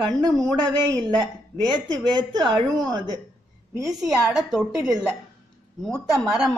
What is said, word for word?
கண்ணு மூடவே இல்லை, வேத்து வேத்து அழுவும். அது வீசி ஆட தொட்டில் இல்லை. மூத்த மரம்